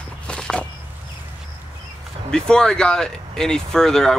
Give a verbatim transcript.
Before I got any further, I